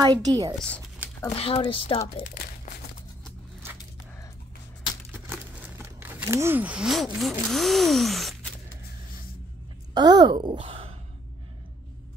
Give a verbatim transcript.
ideas of how to stop it. Oh.